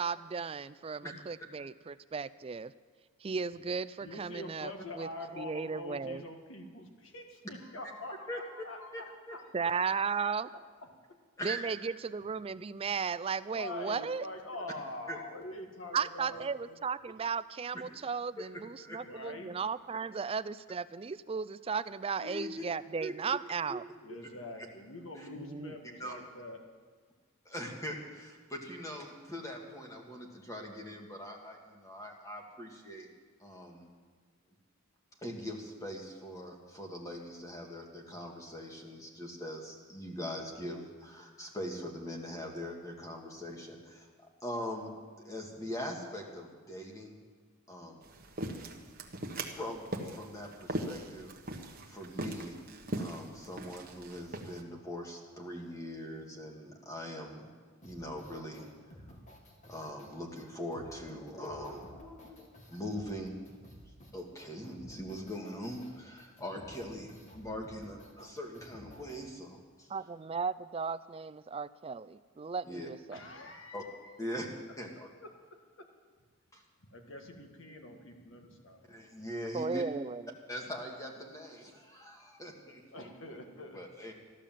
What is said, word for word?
job done from a clickbait perspective. He is good for you coming up with creative ways. Child. Then they get to the room and be mad. Like, wait, right. what? Like, oh, I thought they was talking about camel toes and moose knuckles right. and all kinds of other stuff. And these fools is talking about age gap dating. I'm out. Exactly. You're going to lose you know, like that. But, you know, to that point, I wanted to try to get in, but I, I you know, I, I appreciate um, it gives space for, for the ladies to have their, their conversations, just as you guys give space for the men to have their, their conversation. Um, as the aspect of dating, um, from from that perspective, for me, um, someone who has been divorced three years, and I am, you know, really um, looking forward to um, moving. Okay, let me see what's going on. R. Kelly barking a, a certain kind of way, so. I'm mad the dog's name is R. Kelly. Let me yeah. just say. Oh, yeah. I guess he be peeing on people. Let me stop. Yeah, he oh, yeah. That's how he got the name. But hey,